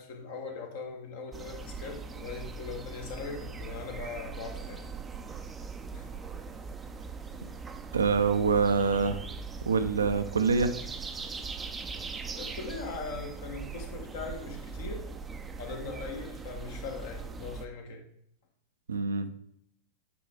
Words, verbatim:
في الأول يعتبر من أول ثلاث ديسكات لغاية أولى وتانية ثانوي وأنا بقعد هناك. آه و... والكلية؟ الكلية القسم بتاعي مش كتير عددنا قليل فمش فارقة يعني هو زي ما كان.